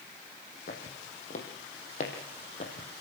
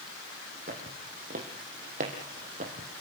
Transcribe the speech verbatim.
(no speech)